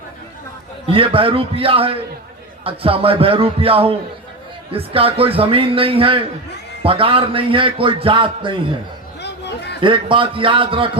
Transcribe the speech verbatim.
ये बहरूपिया है। अच्छा, मैं बहरूपिया हूं, इसका कोई जमीन नहीं है, पगार नहीं है, कोई जात नहीं है। एक बात याद रखो,